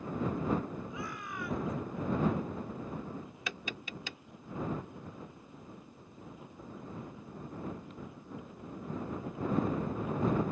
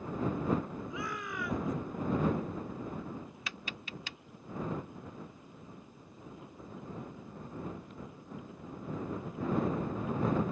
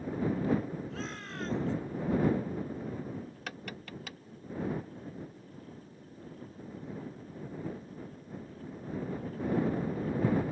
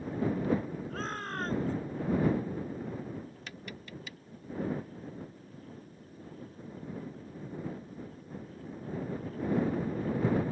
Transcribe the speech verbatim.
(no speech)